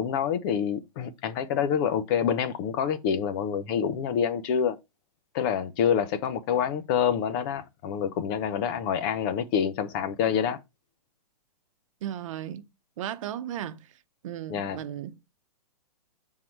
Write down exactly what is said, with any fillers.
Cũng nói thì em thấy cái đó rất là ok. Bên em cũng có cái chuyện là mọi người hay rủ nhau đi ăn trưa, tức là trưa là sẽ có một cái quán cơm ở đó đó, rồi mọi người cùng nhau ra ngoài đó ăn, ngồi ăn rồi nói chuyện xàm xàm chơi vậy đó. Trời, quá tốt phải không? Ừ, Dạ. mình